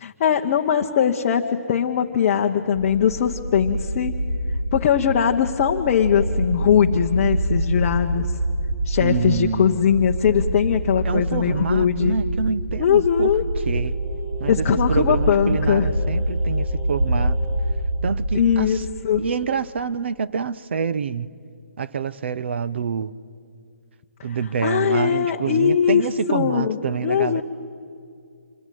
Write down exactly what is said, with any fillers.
É, no MasterChef tem uma piada também do suspense, porque os jurados são meio assim rudes, né? Esses jurados, chefes de Sim. cozinha, assim, eles têm aquela É um coisa meio formato, rude. né, que eu não entendo o Uhum. porquê, mas Eles esses colocam uma programas de culinária banca. sempre tem esse formato. Tanto que as... Isso. E é engraçado, né, que até a série, aquela série lá do, do The Bear, lá de Ah, é, cozinha, tem esse formato isso. também da galera. Uhum.